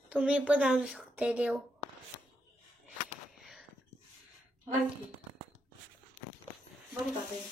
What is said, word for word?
तुम्ही पण आणू शकते देव. बरं का